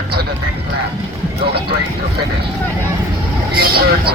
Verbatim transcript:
to the next lap. Go straight to finish. Insert